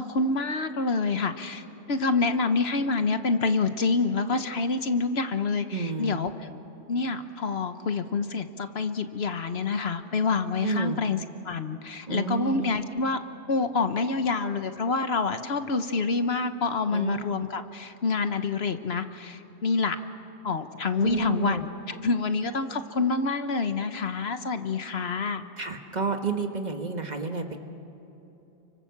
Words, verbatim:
ขอบคุณมากเลยค่ะ คือคำแนะนำที่ให้มาเนี่ยเป็นประโยชน์จริง แล้วก็ใช้ได้จริงทุกอย่างเลย อืเดี๋ยว ม เนี่ยพอคุยกับคุณเสร็จจะไปหยิบยาเนี่ยนะคะไปวางไว้อืม ข้างแปรงสีฟัน อืแล้วก็พรุ่งเนี้ยม คิดว่า โอ้ ออกได้ยาว ๆ เลย เพราะว่าเราอะชอบดูซีรีส์มาก พอเอาอืมันมารวมม กับงานอดิเรกนะ นี่แหละ ออกทั้งอืวี่ทั้งวัน ม วันนี้ก็ต้องขอบคุณมาก ๆ เลยนะคะ สวัสดีค่ะ ค่ะ ก็ยินดีเป็นอย่างยิ่งนะคะ ยังไงเป็น